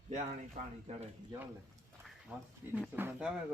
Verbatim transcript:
બેહાણી પાણી ચડે જલ મસ્તીની સુગંધ આવે.